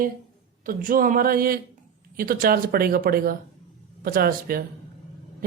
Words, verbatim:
तो जो हमारा ये ये तो चार्ज पड़ेगा पड़ेगा पचास रुपया।